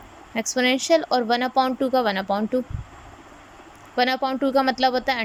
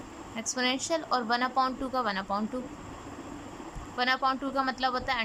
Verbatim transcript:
Exponential और one upon two का one upon two. One upon two का मतलब होता है